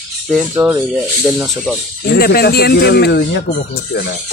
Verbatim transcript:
dentro de, del nosocomio. Independientemente. ¿Cómo funciona?